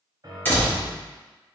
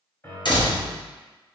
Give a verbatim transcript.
(no speech)